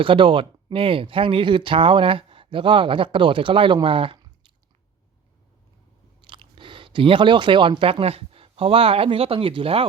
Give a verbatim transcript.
กระโดดนี่แท่งนี้คือเช้านะแล้วก็หลังจากกระโดดเสร็จก็ไล่ลงมาอย่างเงี้ยเขาเรียกว่าเซลล์ออนแฟกต์นะเพราะว่าแอดมินก็ตังหงิดอยู่แล้ว